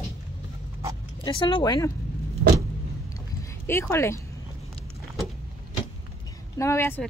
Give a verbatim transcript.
Eso es lo bueno. Híjole. No me voy a subir.